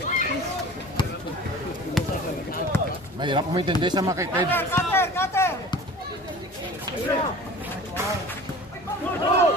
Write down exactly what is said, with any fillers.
Mahirap umintindi sa makikid. Cutter! Cutter!